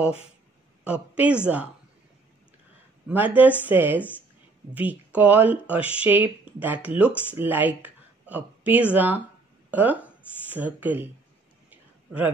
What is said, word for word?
of a pizza. Mother says we call a shape that looks like a pizza a circle.